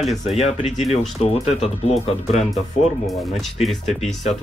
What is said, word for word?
Я определил, что вот этот блок от бренда Формула на четыреста пятьдесят